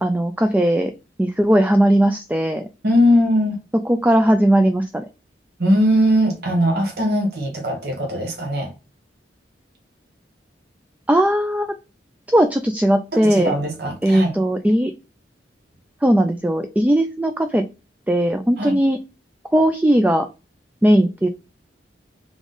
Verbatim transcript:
あの、カフェにすごいハマりまして、うーん、そこから始まりましたね。うーん、あの、アフタヌーンティーとかっていうことですかね。あーとはちょっと違っちょっと違うんでて、すか？はい。えっと、い、そうなんですよ。イギリスのカフェって本はい。当にコーヒーがメインって